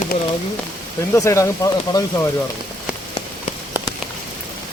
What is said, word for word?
இப்போ நான் வந்து இந்த சைடாக ப படகு சவாரி வர்றது